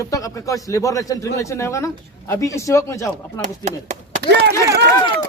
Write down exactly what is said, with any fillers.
जब तक आपका कोई लेबर इलेक्शन ड्रिंक इलेक्शन नहीं होगा ना, अभी इस सेवक में जाओ अपना बस्ती में।